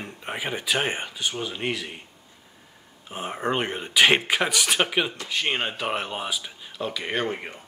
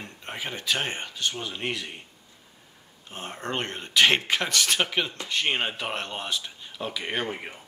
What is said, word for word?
I gotta tell you, this wasn't easy. Uh, earlier the tape got stuck in the machine. I thought I lost it. Okay, here we go.